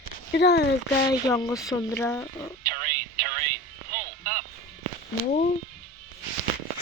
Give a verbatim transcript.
Biraz daha yalnız sonra. Ne?